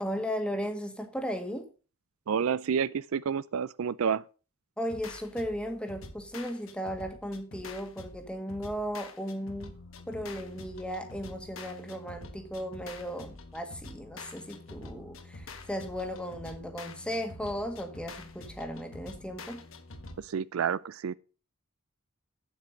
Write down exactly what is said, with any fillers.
Hola Lorenzo, ¿estás por ahí? Hola, sí, aquí estoy. ¿Cómo estás? ¿Cómo te va? Oye, súper bien, pero justo necesitaba hablar contigo porque tengo un problemilla emocional romántico medio así. No sé si tú seas bueno con dando consejos o quieras escucharme. ¿Tienes tiempo? Sí, claro que sí.